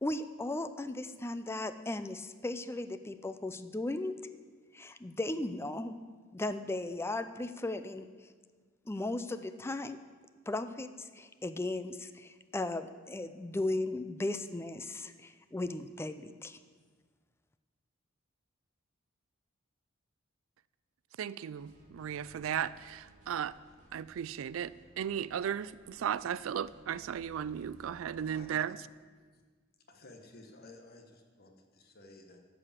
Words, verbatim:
We all understand that, and especially the people who's doing it, they know that they are preferring most of the time profits against uh, doing business with integrity. Thank you, Maria, for that. Uh, I appreciate it. Any other thoughts? I, Philip, I saw you on mute. Go ahead, and then Bev. Thanks. Yes, I, I just wanted to say that